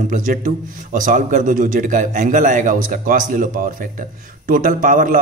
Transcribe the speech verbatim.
Plus Z to और solve कर दो, जो जेड का एंगल आएगा उसका कॉस ले low power factor. Total power law